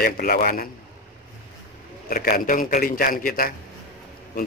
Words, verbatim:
yang berlawanan. Tergantung kelincahan kita.